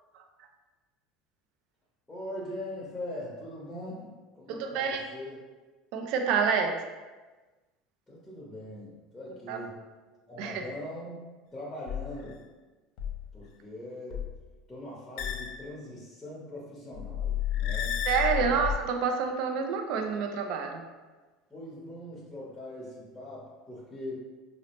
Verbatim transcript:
Oi, Jennifer, tudo bom? Como Tudo vai bem? você? Como que você tá, Alex? Tá tudo bem, tô Tá. aqui, sabadão, trabalhando, porque tô numa fase de transição profissional, né? Sério? Nossa, eu tô passando pela mesma coisa no meu trabalho. Pois vamos trocar esse papo, porque